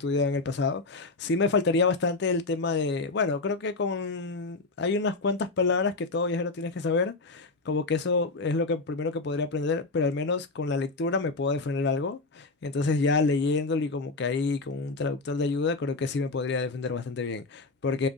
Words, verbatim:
estudiado en el pasado. Sí me faltaría bastante el tema de, bueno, creo que con hay unas cuantas palabras que todo viajero tienes que saber, como que eso es lo que primero que podría aprender, pero al menos con la lectura me puedo defender algo. Entonces ya leyéndolo y como que ahí con un traductor de ayuda, creo que sí me podría defender bastante bien. Porque